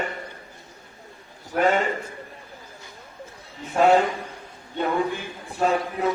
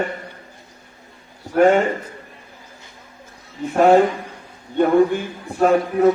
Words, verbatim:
Israel, यहूदी, इस्लाम